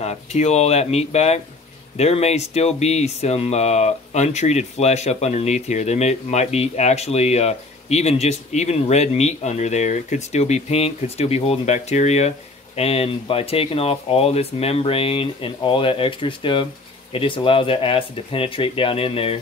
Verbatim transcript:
I peel all that meat back, there may still be some uh, untreated flesh up underneath here. There may, might be actually uh, even just even red meat under there. It could still be pink, could still be holding bacteria. And by taking off all this membrane and all that extra stuff, it just allows that acid to penetrate down in there.